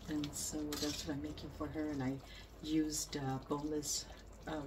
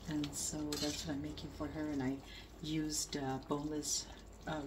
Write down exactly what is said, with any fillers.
And so that's what I'm making for her, and I used uh, boneless uh,